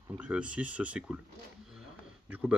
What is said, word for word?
Donc euh, six, c'est cool. Du coup, bah,